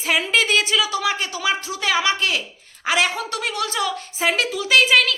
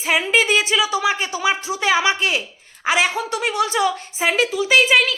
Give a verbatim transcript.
Sandy দিয়েছিল তোমাকে, তোমার থ্রুতে আমাকে, আর এখন তুমি বলছো স্যান্ডি তুলতেই চাইনি